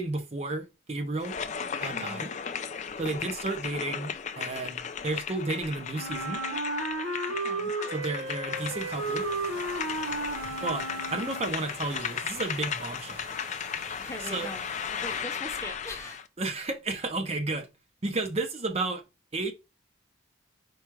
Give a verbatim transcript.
before Gabriel uh, died. So they did start dating, and they're still dating in the new season. So they're they're a decent couple. But I don't know if I want to tell you this. This is a big bombshell. Okay, so, wait, no. Wait, this will skip. Okay, good. Because this is about eight